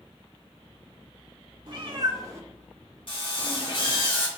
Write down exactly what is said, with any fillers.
(no speech)